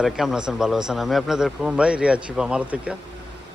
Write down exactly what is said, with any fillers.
কেমন আছেন? ভালো আছেন? আমি আপনাদের খুকুম ভাই, রিয়াদ শিপা মারো থেকে।